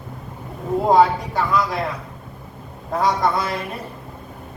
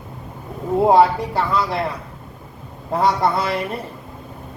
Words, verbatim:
वो आदमी कहाँ गया, कहाँ कहाँ है ने